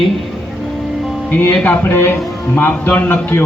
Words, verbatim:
એ એક આપણે માપદંડ નક્કી